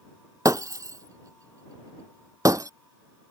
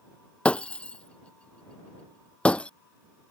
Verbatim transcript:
(no speech)